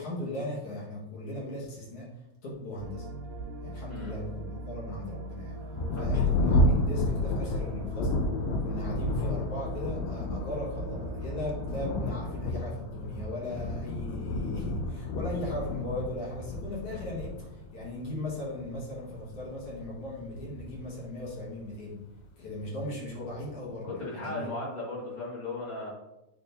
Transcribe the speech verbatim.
الحمد لله يعني احنا كلنا بلا استثناء طب وهندسه، يعني الحمد لله طلب من عند ربنا يعني. فاحنا كنا عاملين ديسك كده في اخر الفصل، كنا قاعدين فيه اربعه كده اجاره خلاص كده، لا كنا عارفين اي حاجه في الدنيا ولا اي ولا اي حاجه في المواد ولا اي حاجه، بس كنا في الاخر يعني ايه يعني نجيب مثلا مثلا فنفترض مثلا المجموع من مئتين نجيب مثلا مية وسبعين مئتين كده، مش لو مش مش واقعين او كنت بتحقق المعادله برضه، فاهم اللي هو انا